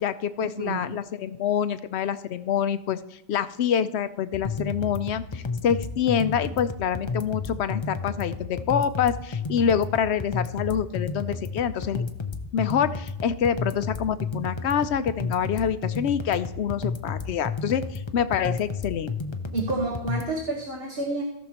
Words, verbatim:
ya que pues la, la ceremonia, el tema de la ceremonia y pues la fiesta después de la ceremonia se extienda y pues claramente mucho para estar pasaditos de copas y luego para regresarse a los hoteles donde se queda. Entonces mejor es que de pronto sea como tipo una casa, que tenga varias habitaciones y que ahí uno se pueda quedar. Entonces me parece excelente. ¿Y como cuántas personas serían?